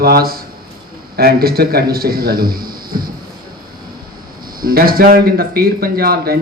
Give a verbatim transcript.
Class and district administration Rajouri. Nestled in the Pir Panjal